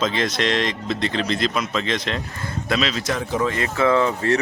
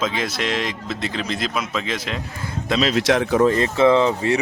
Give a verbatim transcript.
પગે છે, એક દીકરી બીજી પણ પગે છે. તમે વિચાર કરો, એક વીર